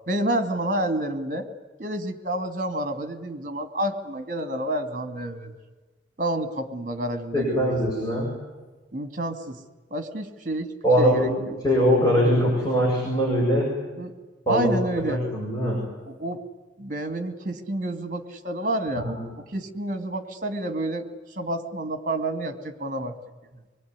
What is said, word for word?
Benim her zaman hayallerimde gelecekte alacağım araba dediğim zaman aklıma gelen araba her zaman B M W'dir. Ben onu kapımda, garajımda Peki ben görüyorum. gidiyorsun ha? İmkansız. Başka hiçbir şeye, hiçbir O şeye gerek adam yok. şey o garajın kapısını açtığında öyle Aynen balon öyle. kaçtın değil mi? O B M W'nin keskin gözlü bakışları var ya, o keskin gözlü bakışlarıyla böyle tuşa bastığım anda farlarını yakacak, bana bakacak.